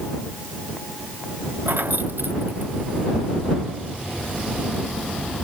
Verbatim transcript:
(no speech)